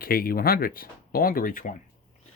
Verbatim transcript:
K E one hundreds, longer reach one.